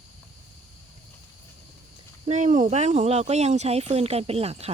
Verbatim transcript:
ในหมู่บ้านของเราก็ยังใช้ฟืนกันเป็นหลักค่ะ